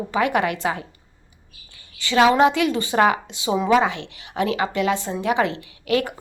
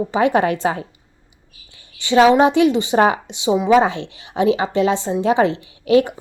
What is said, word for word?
उपाय करायचा आहे. श्रावणातील दुसरा सोमवार आहे आणि आपल्याला संध्याकाळी एक